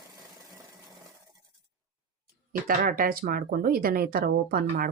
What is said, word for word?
ಈ ಥರ ಅಟ್ಯಾಚ್ ಮಾಡಿಕೊಂಡು ಇದನ್ನು ಈ ಥರ ಓಪನ್ ಮಾಡಿ